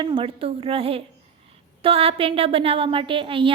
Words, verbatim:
મળતું રહે। તો આ પેંડા બનાવવા માટે અહીંયા